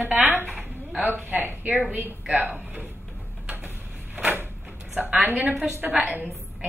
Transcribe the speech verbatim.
The back? Okay, here we go. So I'm gonna push the buttons.